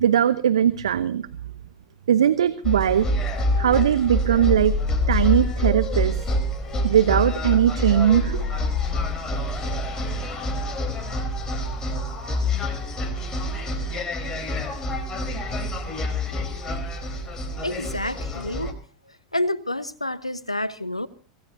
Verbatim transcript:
without even trying. Isn't it wild how they become like tiny therapists without any training? Exactly. And the best part is that, you know,